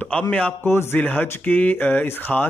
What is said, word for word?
तो अब मैं आपको जिलहज की इस खास